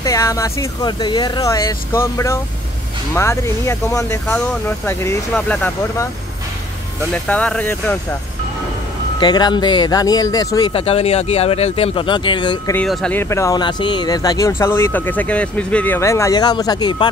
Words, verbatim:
Te amas, hijos de hierro, escombro. Madre mía, cómo han dejado nuestra queridísima plataforma donde estaba Roger Cronsa. Qué grande Daniel de Suiza, que ha venido aquí a ver el templo. No he querido salir, pero aún así, desde aquí un saludito, que sé que ves mis vídeos. Venga, llegamos aquí.